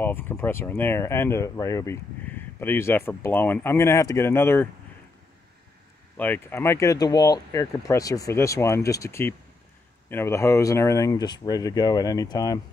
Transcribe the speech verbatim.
valve compressor in there and a Ryobi, but I use that for blowing. I'm gonna have to get another, like I might get a DeWalt air compressor for this one just to keep, you know, with the hose and everything just ready to go at any time.